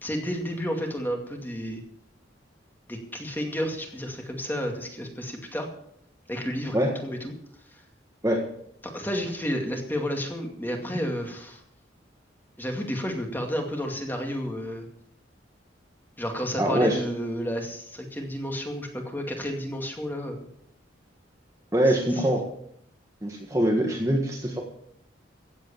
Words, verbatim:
c'est dès le début, en fait, on a un peu des, des cliffhangers, si je peux dire ça comme ça, de ce qui va se passer plus tard, avec le livre qui Ouais, tombe et tout. ouais. Enfin, ça, j'ai kiffé l'aspect relation, mais après, euh, j'avoue, des fois, je me perdais un peu dans le scénario. euh, genre, quand ça Alors parlait ouais, je- de la cinquième dimension, ou je sais pas quoi, quatrième dimension, là. euh, ouais, je comprends. Je comprends, mais même même Christopher